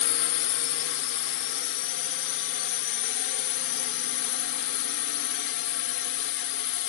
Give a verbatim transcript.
(no speech)